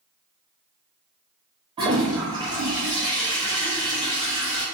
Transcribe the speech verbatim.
(no speech)